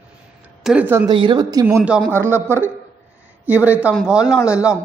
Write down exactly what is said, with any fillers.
திருத்தந்தை இருபத்தி மூன்றாம் அருளப்பர் இவரை தம் வாழ்நாளெல்லாம்